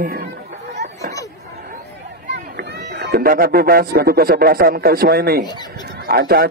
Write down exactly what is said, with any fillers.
Tendangan bebas untuk kesebelasan Karisma ini. Ancang